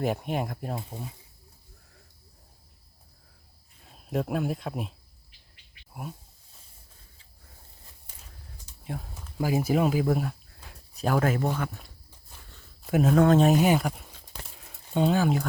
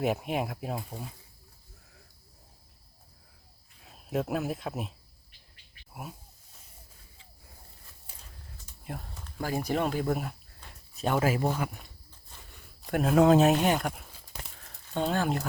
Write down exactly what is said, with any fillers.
แดดแห้งครับพี่น้องผมเลิกน้ำได้ครับนี่ผมเดี๋ยวบาดินสิลองไปเบิ้งครับสิเอาได้บ่ครับเพื่อนนอใหญ่แห้งครับนองามอยู่ครับ